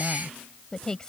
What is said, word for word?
But takes